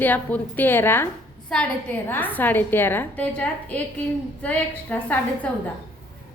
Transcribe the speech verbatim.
ते आपण तेरा साडे तेरा साडे तेरा त्याच्यात एक इंच एक्स्ट्रा साडे चौदा